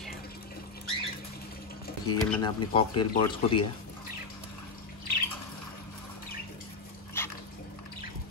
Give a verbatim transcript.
ये मैंने अपनी कॉकटेल बर्ड्स को दिया है।